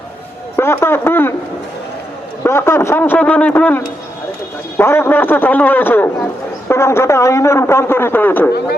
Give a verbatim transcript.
ওয়াকফ বিল, ওয়াকফ সংশোধনী বিল ভারতবর্ষে চালু হয়েছে এবং যেটা আইনে রূপান্তরিত হয়েছে।